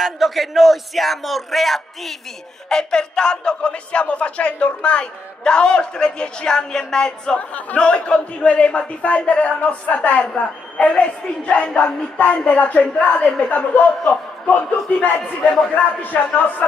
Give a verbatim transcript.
che noi siamo reattivi e pertanto, come stiamo facendo ormai da oltre dieci anni e mezzo, noi continueremo a difendere la nostra terra e respingendo al mittente la centrale e il metanodotto con tutti i mezzi democratici a nostra